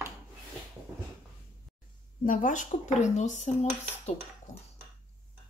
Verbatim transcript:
На важку переносимо в ступку.